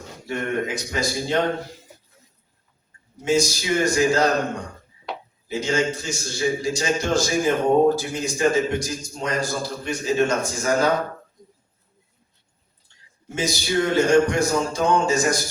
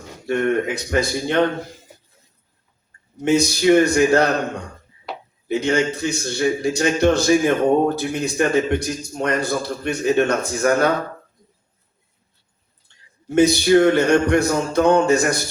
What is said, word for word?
de Express Union, messieurs et dames, les directrices, les directeurs généraux du ministère des Petites et Moyennes Entreprises et de l'Artisanat, messieurs les représentants des institutions